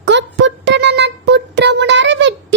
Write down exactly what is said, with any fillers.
கொட்புற்றன நட்புற்றமுடர வெட்டி